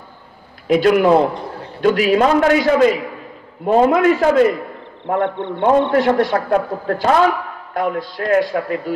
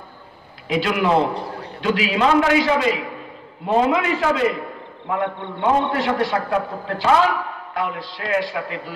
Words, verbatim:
এজন্য যদি ইমানদার হিসাবে, মুমিন হিসাবে মালাকুল মউতের সাথে সাক্ষাৎ করতে চান, তাহলে শেষ রাতে